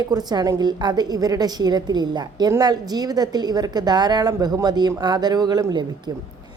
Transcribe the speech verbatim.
കുറിച്ചാണെങ്കിൽ അത് ഇവരുടെ ശീലത്തിലില്ല. എന്നാൽ ജീവിതത്തിൽ ഇവർക്ക് ധാരാളം ബഹുമതിയും ആദരവുകളും ലഭിക്കും.